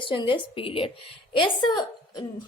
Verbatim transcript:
in this period. ਇਸ